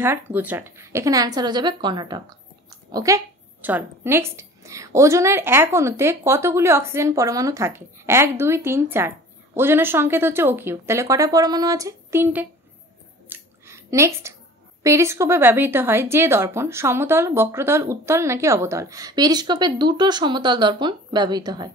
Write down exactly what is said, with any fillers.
বিহার, গুজরাট। এখানে অ্যান্সার হয়ে যাবে কর্ণাটক। ওকে, চলো নেক্সট। ওজনের এক অণুতে কতগুলি অক্সিজেন পরমাণু থাকে? এক, দুই, তিন, চার। ওজনের সংকেত হচ্ছে ও কিউ, তাহলে কটা পরমাণু আছে? তিনটে। নেক্সট, পেরিস্কোপে ব্যবহৃত হয় যে দর্পণ সমতল, বক্রতল, উত্তল নাকি অবতল? পেরিস্কোপে দুটো সমতল দর্পণ ব্যবহৃত হয়।